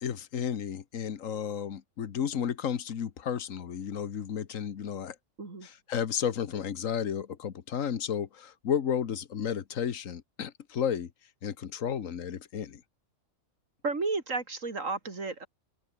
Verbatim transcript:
if any, in um reducing when it comes to you personally? You know, you've mentioned, you know, Mhm. have suffering from anxiety a, a couple times. So, what role does meditation play in controlling that, if any? For me, it's actually the opposite.